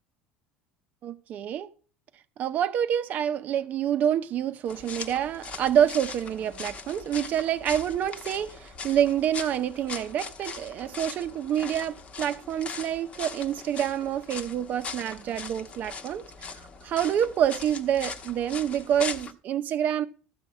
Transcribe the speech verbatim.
Okay. Uh, what would you say? I, like you don't use social media, other social media platforms, which are like I would not say LinkedIn or anything like that, but uh, social media platforms like uh, Instagram or Facebook or Snapchat, those platforms. How do you perceive the, them? Because Instagram